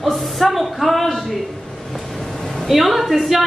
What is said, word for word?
Samo kaži. I ona te sjajno